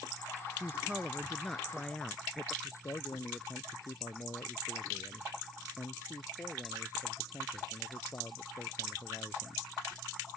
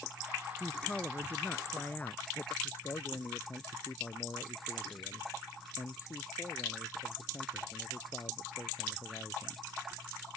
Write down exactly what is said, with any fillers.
Chief Tolliver did not cry out, but was struggle in the attempt to keep our moral equilibrium, and see forerunners of the tempest in every cloud that floats on the horizon.